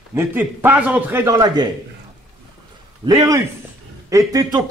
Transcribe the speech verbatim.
n'étaient pas entrés dans la guerre. Les Russes étaient au